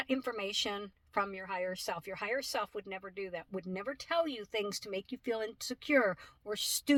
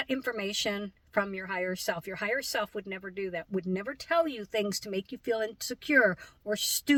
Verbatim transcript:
information from your higher self. Your higher self would never do that, would never tell you things to make you feel insecure or stupid.